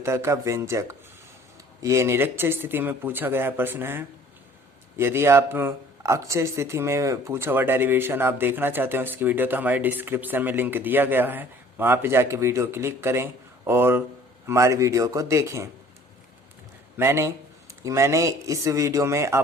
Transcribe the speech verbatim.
का व्यंजक। ये निरक्षर स्थिति में पूछा गया प्रश्न है। यदि आप अक्षर स्थिति में पूछा हुआ डेरिवेशन आप देखना चाहते हो इसकी वीडियो, तो हमारे डिस्क्रिप्शन में लिंक दिया गया है, वहाँ पे जाके वीडियो क्लिक करें और हमारी वीडियो को देखें। मैंने मैंने इस वीडियो में आप